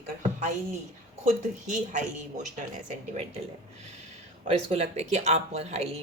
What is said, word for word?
लेकर हाईली, खुद ही highly emotional है, सेंटिमेंटल है और इसको लगता है कि आप बहुत हाईली